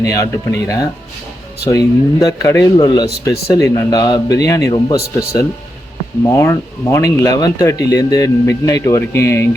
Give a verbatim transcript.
நீ ஆர்டர் பண்ணிக்கிறேன். ஸோ இந்த கடையில் உள்ள ஸ்பெஷல் என்னென்னா பிரியாணி ரொம்ப special. Morn morning eleven தேர்ட்டிலேருந்து mid night வரைக்கும்